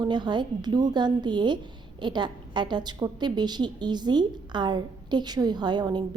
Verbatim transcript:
মনে হয় গ্লু গান দিয়ে এটা অ্যাটাচ করতে বেশি ইজি আর টেকসই হয় অনেক।